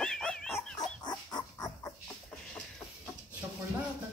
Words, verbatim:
Schokolade.